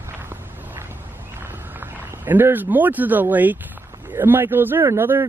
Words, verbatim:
And there's more to the lake. Michael, is there another